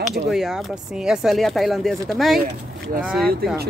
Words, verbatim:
De goiaba, sim. Essa ali é a tailandesa também? É. Essa ah, aí eu tenho tá.